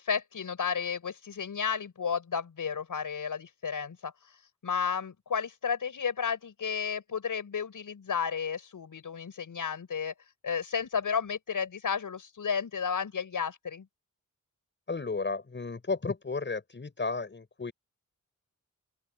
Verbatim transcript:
effetti notare questi segnali può davvero fare la differenza. Ma, mhmm, quali strategie pratiche potrebbe utilizzare subito un insegnante, ehm, senza però mettere a disagio lo studente davanti agli altri? Allora, mhmm, può proporre attività in cui